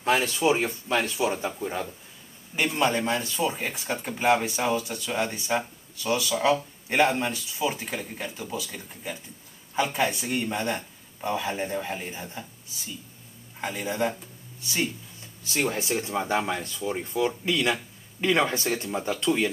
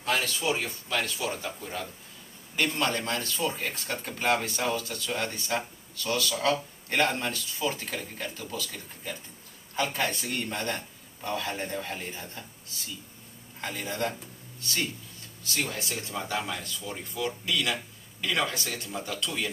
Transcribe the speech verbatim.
minus four iyo minus four haddaan ku idhaahdo dhib male minus four-ka x kaad ka bilaabaysaa hoostaad soo aadaysaa soo soco ilaa aad minus forty kale ka gaarto booska ka gaartid halkaa isaga yimaadaan baa waxaa leedahay waxaa la yidhahdaa c waxaa la yidhahdaa c c waxay isaga timaadaa minus four iyo four d na d na waxay isaga timaadaa two iyo